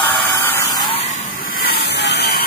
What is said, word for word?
(no speech)